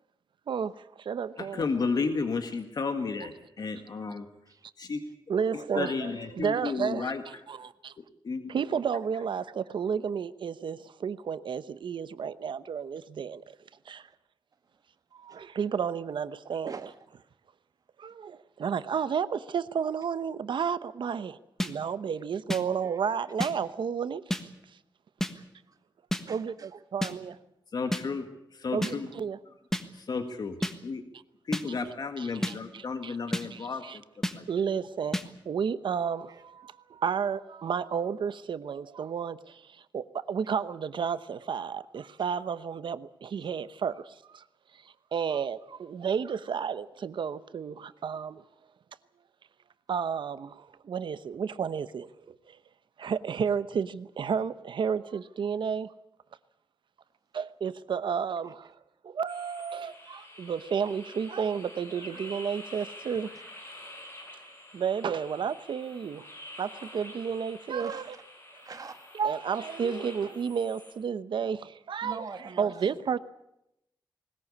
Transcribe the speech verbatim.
Oh, shut up, I Janet. couldn't believe it when she told me that. And um, she was Listen, studying the there, Hebrew there, light. people don't realize that polygamy is as frequent as it is right now during this day and age. People don't even understand it. They're like, oh, that was just going on in the Bible. Like, no, baby, it's going on right now, honey. Go get that guitar, Mia. So true. So Go true. Get so true. We, people got family members that don't even know they're involved in stuff like that. Listen, we, um, our, my older siblings, the ones, we call them the Johnson Five. There's five of them that he had first. And they decided to go through, um, um, what is it? Which one is it? Heritage, her, Heritage D N A. It's the um, the family tree thing, but they do the D N A test too. Baby, when I tell you, I took their D N A test, and I'm still getting emails to this day. Oh, this person.